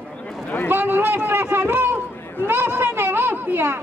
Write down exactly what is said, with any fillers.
Con nuestra salud no se negocia.